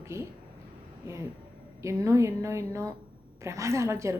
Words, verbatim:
ఎన్నో ఎన్నో ఎన్నో ప్రమాదాలు జరుగుతాయి.